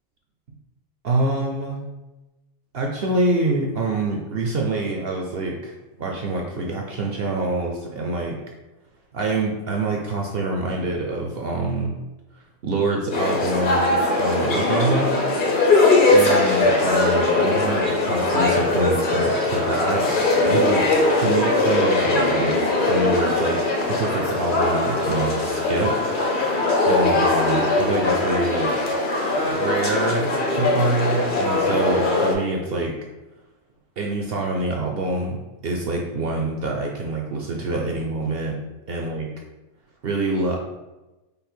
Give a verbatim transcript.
Um, Actually, um, recently I was like watching like reaction channels and like I'm I'm like constantly reminded of um Lorde's album um Orgasm, and um I'm just like constantly surprised that he he like he made the um the most like he took this album to the most skip, and um I feel like that's very like rare to find, and so for me it's like any song on the album is like one that I can like listen to at any moment and like really love.